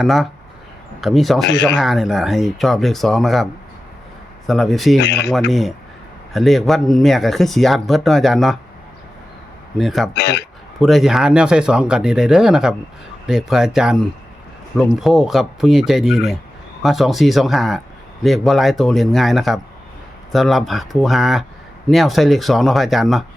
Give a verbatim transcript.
เนาะก็มีสองสี่สองห้านี่แหละให้ชอบเลขสองนะครับสำหรับเอฟซีวันนี้เลขวันแม่ก็คือสีอันเบิดเนาะอาจารย์เนาะนี่ครับผู้ใดที่หาแนวใส่สองกันนี่ได้เด้อนะครับเลขพระอาจารย์ลมโพกับผู้ใหญ่ใจดีเนี่ยมาสองสี่สองห้าเลขว่าหลายตัวเรียนง่ายนะครับสำหรับผู้หาแนวใส่เลขสองเนาะพระอาจารย์เนาะ